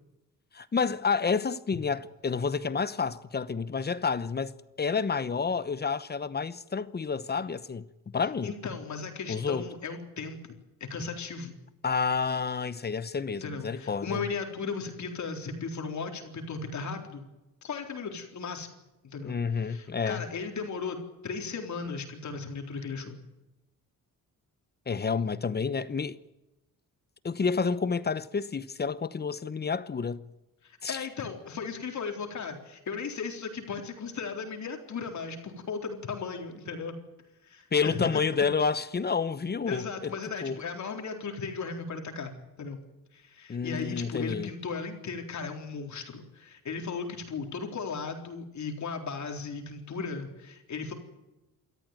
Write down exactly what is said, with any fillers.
Mas ah, essas miniaturas, eu não vou dizer que é mais fácil, porque ela tem muito mais detalhes, mas ela é maior, eu já acho ela mais tranquila, sabe? Assim, pra mim, Então, mas a os questão é outros. o tempo. É cansativo. Ah, isso aí deve ser mesmo, Entendeu? Uma misericórdia. miniatura você pinta, se for um ótimo pintor, pinta rápido, quarenta minutos, no máximo. Entendeu? Uhum, Cara, é. ele demorou três semanas pintando essa miniatura que ele achou. É real, mas também, né? Me... Eu queria fazer um comentário específico, se ela continua sendo miniatura. É, então, foi isso que ele falou. Ele falou, cara, eu nem sei se isso aqui pode ser considerado miniatura mais, por conta do tamanho, entendeu? Pelo tamanho dela, eu acho que não, viu? Exato, É mas é, né, tipo, é tipo. a maior miniatura que tem de Warhammer quarenta K, entendeu? E aí, Hum, tipo, ele entendi. pintou ela inteira. Cara, é um monstro. Ele falou que, tipo, todo colado e com a base e pintura, ele foi